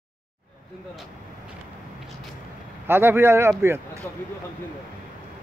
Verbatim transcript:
هذا فيها أبيض.